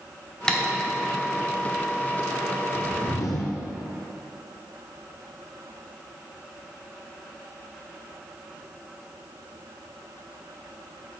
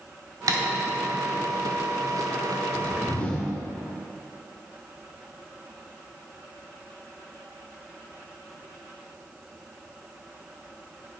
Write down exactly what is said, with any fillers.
(no speech)